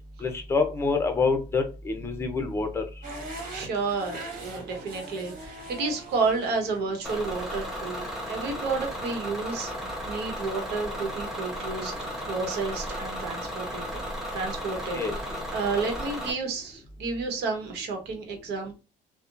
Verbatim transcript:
Let's talk more about that invisible water. Sure, uh, definitely. It is called as a virtual water too. Every product we use need water to be produced, processed, and transported. Transported. Yes, yes. Uh, let me give s- give you some shocking example.